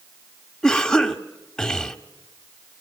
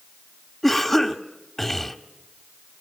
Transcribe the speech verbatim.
(no speech)